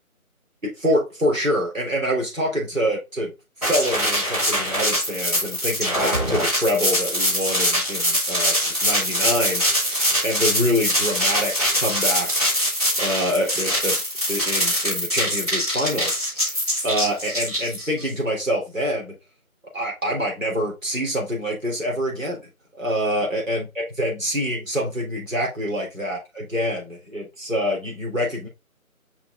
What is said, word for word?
For for sure, and and I was talking to to fellow Manchester United fans and thinking back to the treble that we won in, in uh, ninety-nine and the really dramatic comeback uh, in, in in the Champions League finals, uh, and and thinking to myself then, I, I might never see something like this ever again. Uh, and, and then seeing something exactly like that again, it's uh, you, you recognize